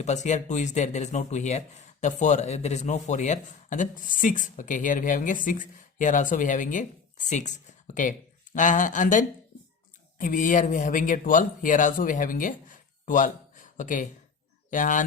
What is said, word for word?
multiples. Here two is there, there is no two here. The four, uh, there is no four here. And then six. Okay, here we having a six. Here also we having a six. Okay, uh, and then here we having a twelve. Here also we having a twelve. Okay, yeah.